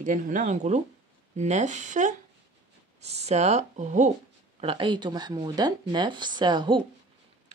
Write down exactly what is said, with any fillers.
إذن هنا غنقولو نفسه. رأيت محمودا نفسه.